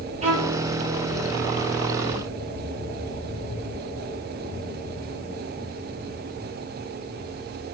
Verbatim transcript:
(no speech)